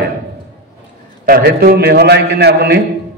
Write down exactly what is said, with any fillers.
তা হেতু মিহলাই কিনে আপুনি